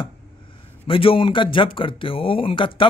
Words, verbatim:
में जो उनका जप करते हो, उनका तप